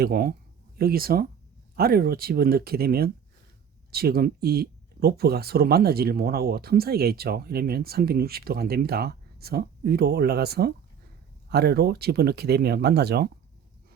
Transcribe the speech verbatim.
되고, 여기서 아래로 집어넣게 되면 지금 이 로프가 서로 만나지를 못하고 틈 사이가 있죠. 이러면 삼백육십 도가 안 됩니다. 그래서 위로 올라가서 아래로 집어넣게 되면 만나죠.